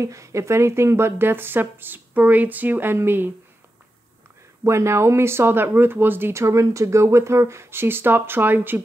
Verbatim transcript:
if anything but death separates you and me." When Naomi saw that Ruth was determined to go with her, she stopped trying to